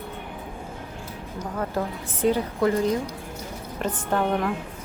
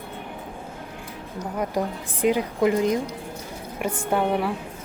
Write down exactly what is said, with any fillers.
Багато сірих кольорів представлено.